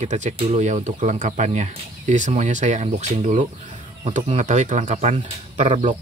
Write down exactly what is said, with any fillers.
Kita cek dulu ya untuk kelengkapannya. Jadi semuanya saya unboxing dulu untuk mengetahui kelengkapan per blok.